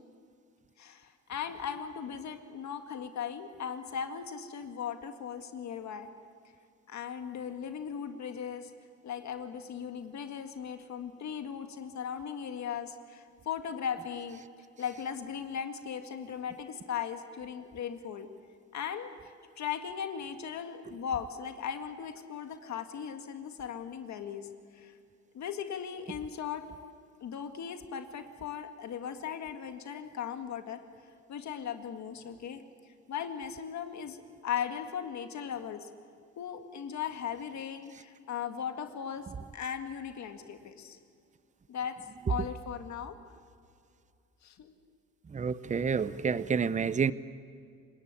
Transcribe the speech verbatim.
And I want to visit Noakhalikai and Seven Sisters waterfalls nearby, and uh, living root bridges. Like I want to see unique bridges made from tree roots in surrounding areas. Photography, like lush green landscapes and dramatic skies during rainfall. And trekking and natural walks, like I want to explore the Khasi hills and the surrounding valleys. Basically, in short, Doki is perfect for riverside adventure and calm water, which I love the most. Okay, while Mesendrum is ideal for nature lovers who enjoy heavy rain, uh, waterfalls, and unique landscapes. That's all it for now. Okay, okay, I can imagine.